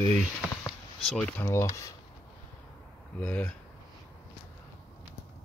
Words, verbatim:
The side panel off there.